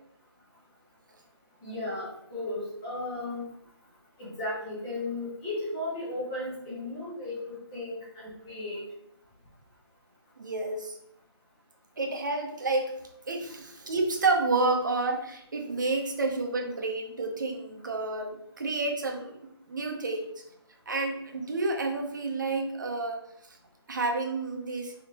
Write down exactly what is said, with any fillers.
Yeah, of course. Um, exactly. Then each hobby opens a new way to think and create. Yes. It helps, like, it keeps the work on, it makes the human brain to think or create some new things. And do you ever feel like uh, having this